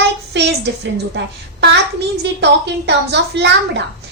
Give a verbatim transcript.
एक phase difference होता है. Path means we talk in terms of lambda.